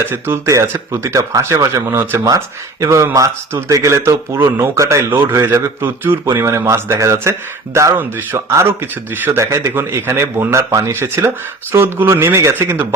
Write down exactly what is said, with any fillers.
আছে, তুলতে আছে, প্রতিটা ফাঁসে ফাঁসে মনে হচ্ছে মাছ। এভাবে মাছ তুলতে গেলে তো পুরো নৌকাটাই লোড হয়ে যাবে, প্রচুর পরিমাণে মাছ দেখা যাচ্ছে। দারুণ দৃশ্য। আরো কিছু দৃশ্য দেখায়। দেখুন এখানে বন্যার পানি এসেছিল, স্রোতগুলো নেমে গেছে, কিন্তু